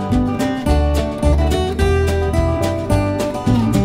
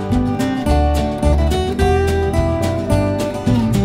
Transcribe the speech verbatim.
(no speech)